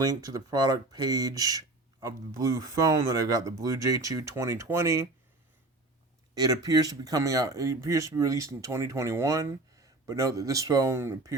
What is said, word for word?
link to the product page of the blue phone that I got, the Blue J two twenty twenty. It appears to be coming out, it appears to be released in twenty twenty-one, but note that this phone appears